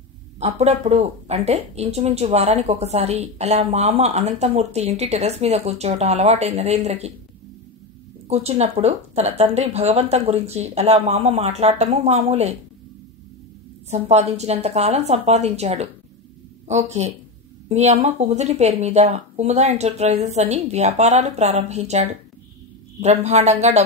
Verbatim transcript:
అప్పుడప్పుడు అంటే ఇంచుమించు వారానికి ఒకసారి అలా మామ అనంతమూర్తి ఇంటి టెర్రస్ మీద కూర్చోవటం అలవాటే నరేంద్రకి. కూర్చున్నప్పుడు తన తండ్రి భగవంతం గురించి అలా మామ మాట్లాడటము మామూలే. సంపాదించినంతకాలం సంపాదించాడు, ఓకే. మీ అమ్మ కుముదుని పేరు మీద కుముద ఎంటర్ప్రైజెస్ అని వ్యాపారాలు ప్రారంభించాడు. బ్రహ్మాండంగా